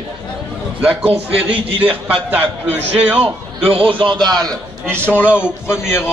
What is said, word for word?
La confrérie d'Hilaire Patak, le géant de Rosendal, ils sont là au premier rang.